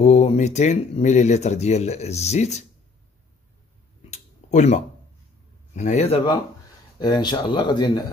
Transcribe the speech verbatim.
و مئتين مليلتر ديال الزيت والماء. هنايا دابا ان شاء الله غادي